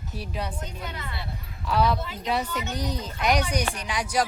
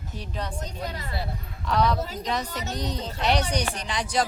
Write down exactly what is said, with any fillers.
ही डांसली आप डांसली ऐसे ऐसे ना जब